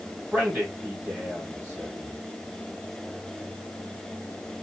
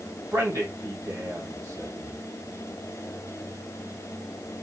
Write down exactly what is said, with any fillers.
Prende il T T E adesso.